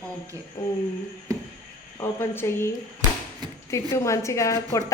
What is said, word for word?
Okay open చెయ్యి. తిట్టు మంచిగా కొట్ట